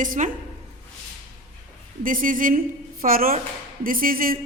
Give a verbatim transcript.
This one, this is in forward, this is in